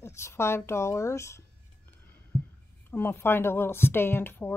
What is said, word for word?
It's five dollars. I'm going to find a little stand for it.